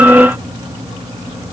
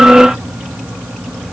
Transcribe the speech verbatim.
(no speech)